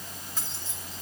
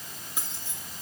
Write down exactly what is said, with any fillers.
(no speech)